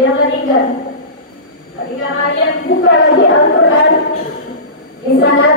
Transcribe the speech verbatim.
yang ketiga, ketika kalian buka lagi Al-Quran di sana